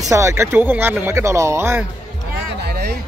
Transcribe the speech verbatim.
Sợ các chú không ăn được mấy cái đồ đỏ ấy. Cái này đi.